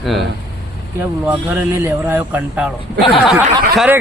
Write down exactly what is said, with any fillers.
કે બ્લોગર ને લેવરાયો કંટાળો.